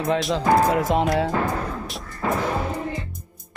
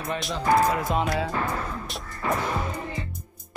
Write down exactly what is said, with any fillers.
भाई साहब परेशान है।